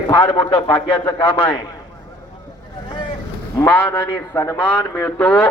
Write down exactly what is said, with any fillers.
फार मोठं भाग्याचं काम आहे. मान आणि सन्मान मिळतो